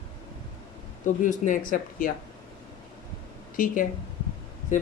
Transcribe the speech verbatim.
तो भी उसने एक्सेप्ट किया। ठीक है,